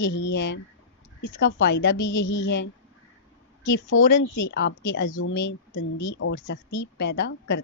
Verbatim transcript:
यही है, इसका फ़ायदा भी यही है कि फ़ौरन से आपके अज़ू में तंदी और सख्ती पैदा करता